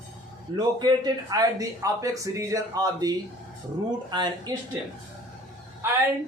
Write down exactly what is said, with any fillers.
located at the apex region of the root and stem, and